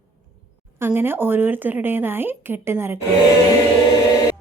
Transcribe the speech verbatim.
അങ്ങനെ ഓരോരുത്തരുടേതായി കെട്ടി നിറയ്ക്കുകയാണ്.